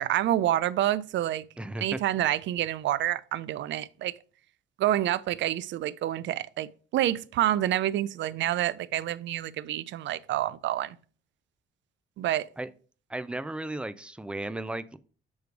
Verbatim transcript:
I'm a water bug, so like anytime that I can get in water, I'm doing it. Like growing up, like I used to like go into like lakes, ponds, and everything. So like now that like I live near like a beach, I'm like, oh, I'm going. But I I've never really like swam in like